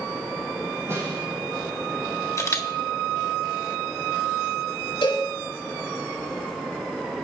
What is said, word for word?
(no speech)